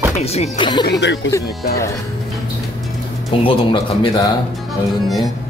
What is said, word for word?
당신이 감금될 곳이니까 동고동락 갑니다, 여러분님.